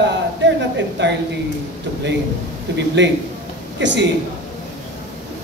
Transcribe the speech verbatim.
Uh, they're not entirely to blame, to be blamed. Kasi